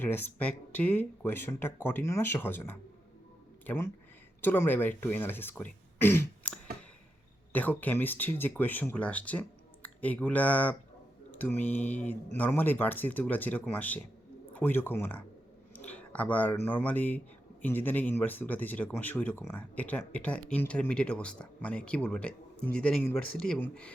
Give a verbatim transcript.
রেসপেক্টে কোয়েশনটা কঠিনও না সহজও না। কেমন? চলো আমরা এবার একটু অ্যানালাইসিস করি। দেখো কেমিস্ট্রির যে কোয়েশনগুলো আসছে এগুলা তুমি নর্মালি ভার্সিটিগুলো যেরকম আসে ওই রকমও না, আবার নর্মালি ইঞ্জিনিয়ারিং ইউনিভার্সিটিগুলোতে যেরকম আসে ওই রকম না। এটা এটা ইন্টারমিডিয়েট অবস্থা, মানে কী বলবো, এটা ইঞ্জিনিয়ারিং ইউনিভার্সিটি এবং